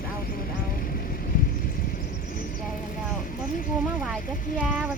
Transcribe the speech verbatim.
เอาดูเอาดีใจกันแล้วบ่มีผู้มาไหว้จักเที่ยว่า